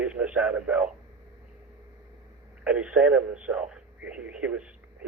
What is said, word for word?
Miss Annabelle. And he's saying to himself, he, he was